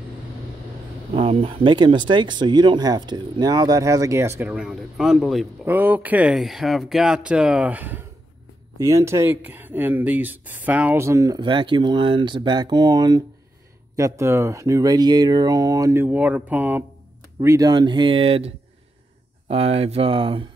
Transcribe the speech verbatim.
Um, making mistakes so you don't have to. Now that has a gasket around it. Unbelievable. Okay, I've got uh, the intake and these thousand vacuum lines back on. Got the new radiator on, new water pump, redone head. I've uh,